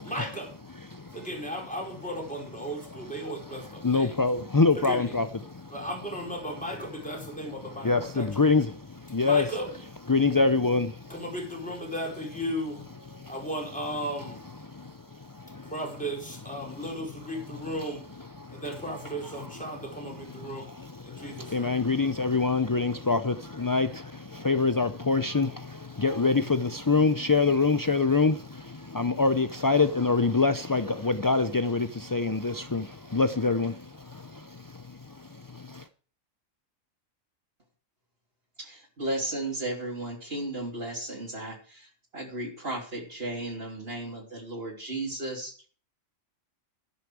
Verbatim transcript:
Micah. Forgive me, I, I was brought up under the old school. They always messed up. No problem. No Forgive problem, me. Prophet. But I'm going to remember Micah because that's the name of the Bible. Yes, the greetings. Yes. Micah. Greetings, everyone. Come on, Rick, to remember that to you. I want um, Prophetess um, Littles to greet the room. And then Prophetess um, Shonda come up with the room. Jesus. Amen. Greetings, everyone. Greetings, Prophet. Tonight, favor is our portion. Get ready for this room. Share the room. Share the room. I'm already excited and already blessed by God, what God is getting ready to say in this room. Blessings, everyone. Blessings, everyone. Kingdom blessings. I, I greet Prophet Jay in the name of the Lord Jesus.